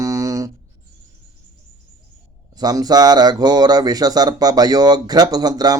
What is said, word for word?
సంసార ఘోర విషసర్ప భయోఘ్రపసద్రం